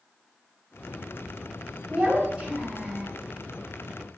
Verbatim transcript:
Your turn.